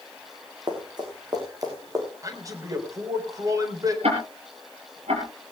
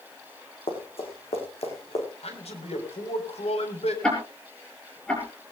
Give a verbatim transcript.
I can just be a poor crawling bit.